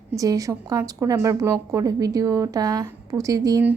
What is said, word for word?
যে সব কাজ করে আবার ব্লগ করে ভিডিওটা প্রতিদিন